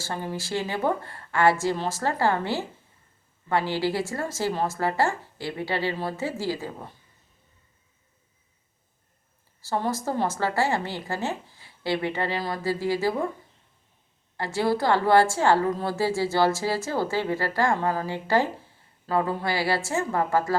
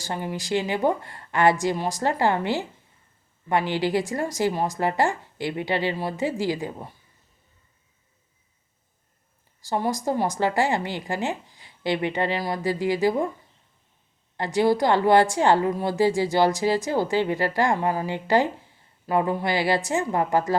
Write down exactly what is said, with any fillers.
সঙ্গে মিশিয়ে নেব। আর যে মশলাটা আমি বানিয়ে রেখেছিলাম সেই মশলাটা এই ব্যাটারের মধ্যে দিয়ে দেব। সমস্ত মশলাটাই আমি এখানে এই ব্যাটারের মধ্যে দিয়ে দেব। আর যেহেতু আলু আছে, আলুর মধ্যে যে জল ছেড়েছে ওতে ব্যাটারটা আমার অনেকটাই নরম হয়ে গেছে বা পাতলা